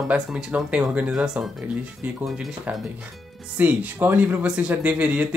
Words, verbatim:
basicamente não tem organização, eles ficam onde eles cabem. seis. Qual livro você já deveria ter